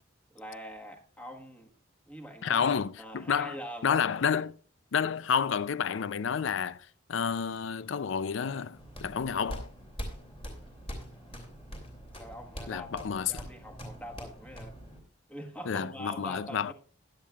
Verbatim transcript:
là ông với bạn đó Không, ờ, lúc hai đó lần đó là đó đó không, còn cái bạn mà mày nói là ờ, có bồ gì đó là Bảo Ngọc, rồi ông là là mập mập mờ, cái ông đi học còn đa tầng mới hả? Ông là mập ờ, đa mờ tầng. mập